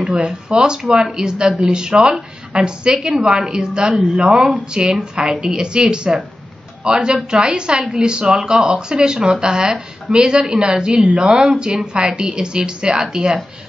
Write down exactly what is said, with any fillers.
हुए. First one is the glycerol and second one is the long chain fatty acids. और जब triacyl glycerol का oxidation होता है, major energy long chain fatty acid से आती है.